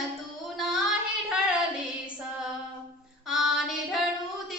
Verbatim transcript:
तू नाही ढळलीस आणि धणू